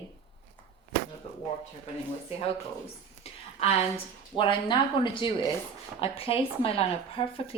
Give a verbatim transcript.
A little bit warped here, but anyway, see how it goes. And what I'm now going to do is I place my liner perfectly